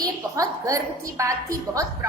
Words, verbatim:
ये बहुत गर्व की बात थी, बहुत